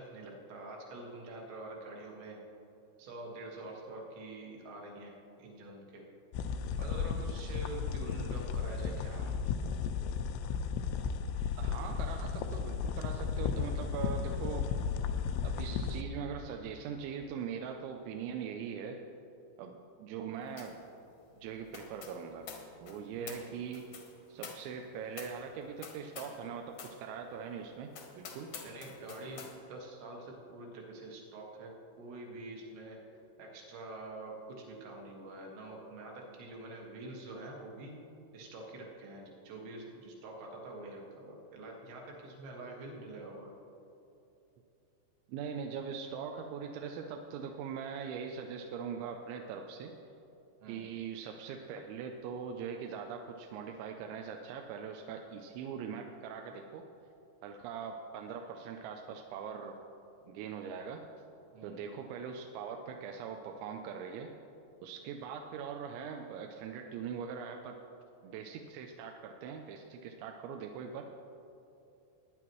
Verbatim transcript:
नहीं लगता। आजकल गुंजान वाली गाड़ियों में सौ डेढ़ सौ हॉर्स पावर की आ रही हैं इंजन उनके। और अगर कुछ ट्यूनिंग कम कराया जाए क्या? हाँ कराना सकते हो, बिल्कुल करा सकते हो। तो मतलब अ, देखो, अब इस चीज़ में अगर सजेशन चाहिए तो मेरा तो ओपिनियन यही है। अब जो मैं जो है प्रेफर करूँगा वो ये है कि सबसे पहले, हालांकि अभी तक तो स्टॉक है ना, मतलब कुछ कराया तो है नहीं उसमें बिल्कुल। यानी गाड़ी दस साल से पूरी तरीके से स्टॉक है, कोई भी इसमें एक्स्ट्रा कुछ भी काम नहीं हुआ है ना। यहाँ तक कि जो मैंने व्हील्स जो है वो भी स्टॉक ही रखे हैं, जो भी जो स्टॉक आता था वही रखा हुआ है। यहाँ तक कि इसमें अलॉय व्हील भी नहीं लगा हुआ है। नहीं नहीं, जब स्टॉक है पूरी तरह से तब तो देखो मैं यही सजेस्ट करूंगा अपने तरफ से हम्म। कि सबसे पहले तो जो है कि ज़्यादा कुछ मॉडिफाई करने से अच्छा है पहले उसका ई सी यू रिमैप करा के देखो। हल्का पंद्रह परसेंट के आसपास पावर गेन हो जाएगा। तो हम्म। देखो पहले उस पावर पे कैसा वो परफॉर्म कर रही है। उसके बाद फिर और है, एक्सटेंडेड ट्यूनिंग वगैरह है, पर बेसिक से स्टार्ट करते हैं। बेसिक स्टार्ट करो, देखो एक बार।